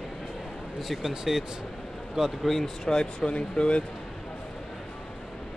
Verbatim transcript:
As you can see, it's got green stripes running through it.